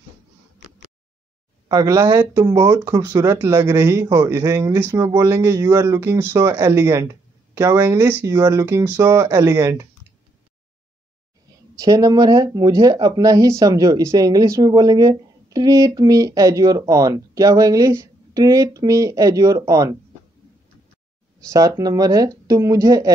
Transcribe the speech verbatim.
अगला है तुम बहुत खूबसूरत लग रही हो। इसे इंग्लिश में बोलेंगे you are looking so elegant. क्या हुआ English? You are looking so elegant. छः नंबर है मुझे अपना ही समझो। इसे इंग्लिश में बोलेंगे treat me as your on. क्या हुआ English? Treat me as your on. सात नंबर है तुम मुझे